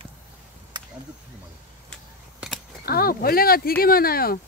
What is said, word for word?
아, 벌레가 되게 많아요.